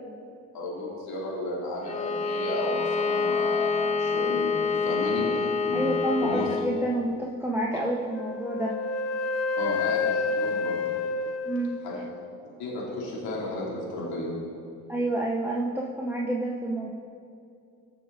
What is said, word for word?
أقول له الزيارة اللي معالم أثرية أو مثلًا شغل فاهماني؟ أيوه فاهمة قصدك ومث جدًا ومتّفقة معاك أوي في الموضوع ده. آه، أقل الشهور برضه، إمم. حاجات كتيرة تخُش فيها الرحلات الافتراضية. أيوه، أيوه، أنا متّفقة معاك جدًا في الموضوع.